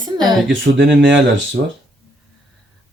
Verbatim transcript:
De. Peki Sude'nin neye alerjisi var?